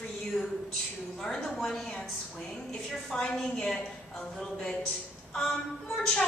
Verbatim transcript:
for you to learn the one-hand swing. If you're finding it a little bit um, more challenging,